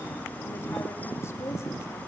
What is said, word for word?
and environmental spaces.